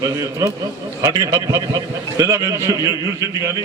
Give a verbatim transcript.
university కానీ